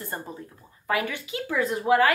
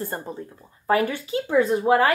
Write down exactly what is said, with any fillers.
This is unbelievable. Finders keepers is what I